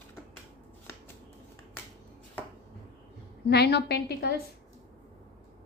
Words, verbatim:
Nine of Pentacles,